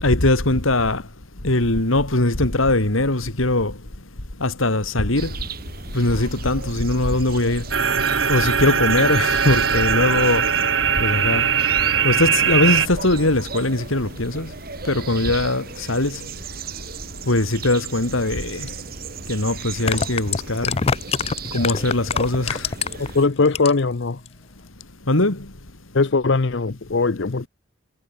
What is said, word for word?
ahí te das cuenta el, no, pues necesito entrada de dinero, si quiero hasta salir, pues necesito tanto, si no, no, ¿a dónde voy a ir? O si quiero comer, porque luego, pues acá, o estás, a veces estás todo el día en la escuela y ni siquiera lo piensas, pero cuando ya sales, pues sí te das cuenta de que no, pues sí hay que buscar cómo hacer las cosas. ¿Tú eres foráneo o no? ¿Dónde? ¿Eres foráneo? Oye, ¿por